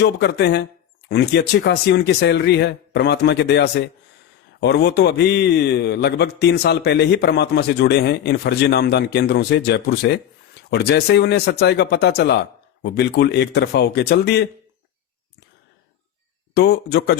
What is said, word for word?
Job करते हैं, उनकी अच्छी खासी उनकी सैलरी है परमात्मा की दया से, और वो तो अभी लगभग तीन साल पहले ही परमात्मा से जुड़े हैं इन फर्जी नामदान केंद्रों से जयपुर से। और जैसे ही उन्हें सच्चाई का पता चला वो बिल्कुल एक तरफा होके चल दिए। तो जो